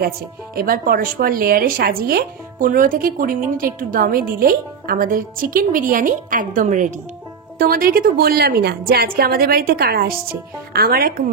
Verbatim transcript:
গেছে। এবার পরস্পর লেয়ারে সাজিয়ে পনেরো থেকে কুড়ি মিনিট একটু দমে দিলেই আমাদের চিকেন বিরিয়ানি একদম রেডি। তোমাদেরকে তো বললামই না যে আজকে আমাদের বাড়িতে কারা আসছে। আমার এক